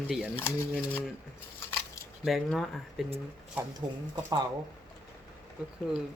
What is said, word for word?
เหรียญมีเงินแบงค์เนาะอ่ะเป็นขวัญถุงกระเป๋าก็คือ